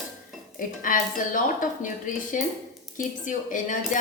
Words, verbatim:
It adds a lot of nutrition, keeps you energized.